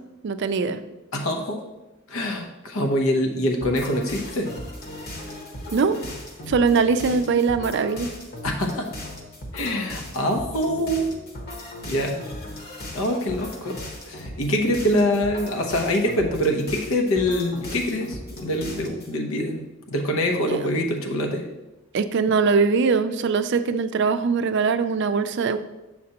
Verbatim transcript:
No tenía idea. Oh, ¿cómo? ¿Y el, ¿Y el conejo no existe? No, solo en Alicia en el País de las Maravillas. Oh, ya. Yeah. Oh, qué loco. ¿Y qué crees de la...? O sea, ahí te cuento, pero ¿y qué crees del... ¿Qué crees del, del, del video? ¿Del conejo, los huevitos, el chocolate? Es que no lo he vivido, solo sé que en el trabajo me regalaron una bolsa de